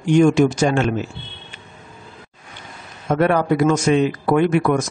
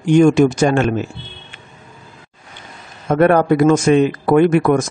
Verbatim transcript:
YouTube channel में। अगर आप इग्नो से कोई भी कोर्स